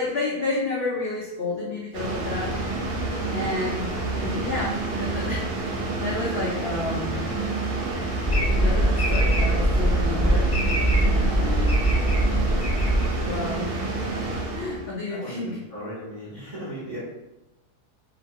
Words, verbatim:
Like they, they never really scolded me because of that. And yeah, that was like, um, that was a story that I was still remember. Well, what do you think?